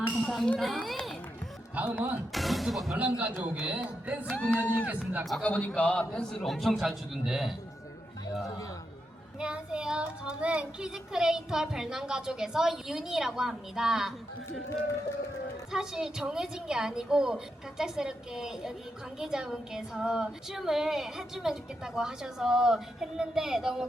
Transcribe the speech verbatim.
아, 감사합니다. 다음은 유튜버 별난 가족의 댄스 공연이 있겠습니다. 아까 보니까 댄스를 엄청 잘 추던데. 이야. 안녕하세요. 저는 키즈 크리에이터 별난 가족에서 윤희라고 합니다. 사실 정해진 게 아니고 갑작스럽게 여기 관계자분께서 춤을 해주면 좋겠다고 하셔서 했는데 너무